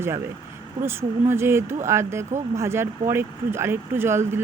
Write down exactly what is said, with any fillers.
যাবে পুরো শুকনো যেহেতু। আর দেখো ভাজার পর একটু আর একটু জল দিলাম।